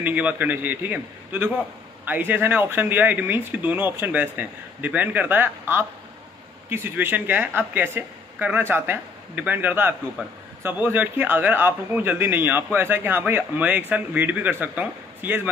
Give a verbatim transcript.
की बात करनी चाहिए, ठीक है। तो देखो आईसीएसआई ने ऑप्शन दिया है, इट मीन्स कि दोनों ऑप्शन बेस्ट हैं। डिपेंड करता है आपकी सिचुएशन क्या है, आप कैसे करना चाहते हैं, डिपेंड करता है आपके ऊपर। सपोज दैट कि अगर आप लोगों को जल्दी नहीं है, आपको ऐसा है कि हाँ भाई मैं एक साल वेट भी कर सकता हूँ, सीएस